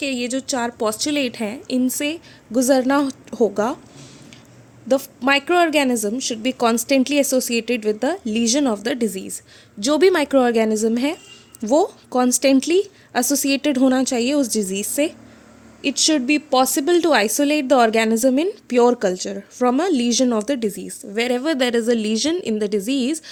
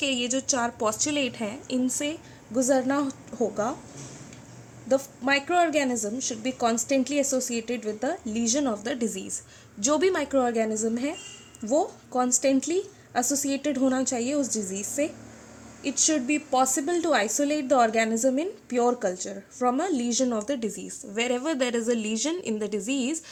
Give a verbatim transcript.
के ये जो चार पॉस्टुलेट हैं इनसे गुजरना होगा. The micro organism should be constantly associated with the legion of the disease. जो भी माइक्रो ऑर्गेनिज्म है वो कॉन्स्टेंटली एसोसिएटेड होना चाहिए उस डिजीज़ से. It should be possible to isolate the organism in pure culture from a lesion of the disease. Wherever there is a lesion in the disease,